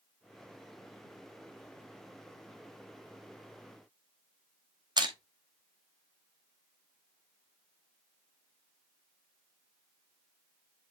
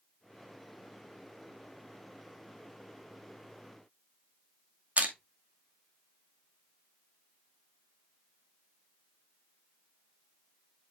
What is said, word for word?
(no speech)